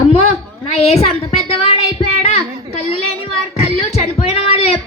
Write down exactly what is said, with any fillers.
అమ్మో, నా ఏసు అంత పెద్దవాడైపోయాడా? కళ్ళు లేని వారు కళ్ళు, చనిపోయిన వారు